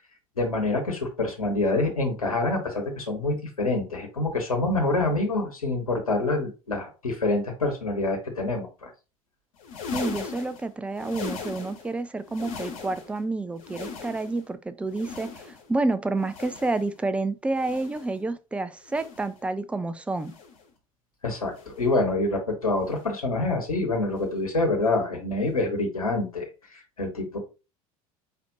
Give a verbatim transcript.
de manera que sus personalidades encajaran a pesar de que son muy diferentes. Es como que somos mejores amigos sin importar la- las diferentes personalidades que tenemos, pues. No, y eso es lo que atrae a uno, que uno quiere ser como que el cuarto amigo, quiere estar allí porque tú dices, bueno, por más que sea diferente a ellos, ellos te aceptan tal y como son. Exacto. Y bueno, y respecto a otros personajes así, bueno, lo que tú dices es verdad, Snape es brillante, el tipo